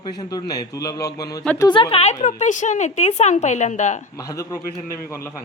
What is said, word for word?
Profession थोडी नाही तुला ब्लॉग बनवायचं. तुझं काय प्रोफेशन आहे ते सांग पहिल्यांदा. माझं प्रोफेशन नाही मी कोणाला सांग